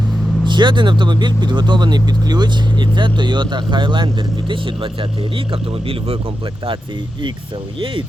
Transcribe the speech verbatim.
Ще один автомобіль підготований під ключ, і це Toyota Highlander дві тисячі двадцятий рік, автомобіль в комплектації ікс ел є, і